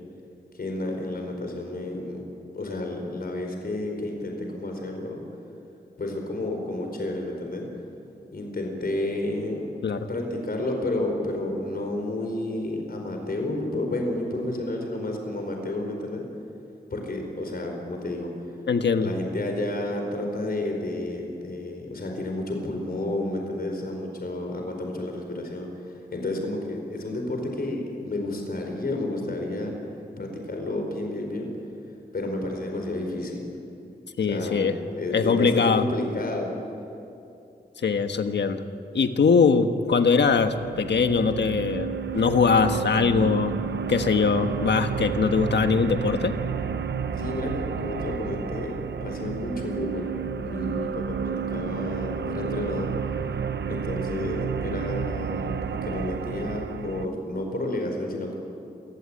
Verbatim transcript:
que en la, en la natación me, o sea, la vez que, que intenté como hacerlo, pues fue como, como chévere, ¿me entendés? Intenté Claro. practicarlo, pero, pero no muy amateur, pues, bueno, muy profesional, sino más como amateur, ¿me entendés? Porque, o sea, como te digo, la Entiendo. gente allá trata de, de, de- o sea, tiene mucho pulmón, ¿me entendés? O sea, mucho, aguanta mucho la respiración. Entonces, como que es un deporte que me gustaría, me gustaría practicarlo bien, bien, bien, pero me parece demasiado difícil. O Sí, sí, sea, es, es es bastante complicado. complicado. Sí, eso entiendo. ¿Y tú, cuando eras pequeño, no te, no jugabas algo, qué sé yo, básquet, no te gustaba ningún deporte? Sí, mira, como, como te lo comenté, hacía mucho fútbol. Mi, mi papá practicaba, era entrenador, entonces era como que me metía por, no por obligación, sino